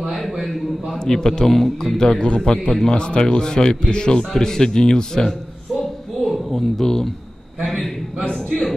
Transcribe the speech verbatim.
И потом, когда Гурупад Падма оставил все и пришел, присоединился, он был